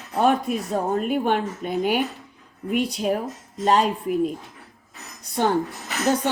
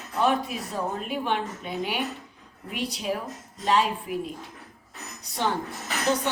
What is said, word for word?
Earth is the only one planet which have life in it. Sun. The sun